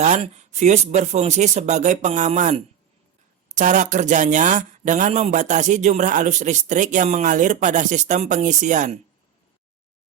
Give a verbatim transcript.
dan fuse berfungsi sebagai pengaman. Cara kerjanya dengan membatasi jumlah arus listrik yang mengalir pada sistem pengisian.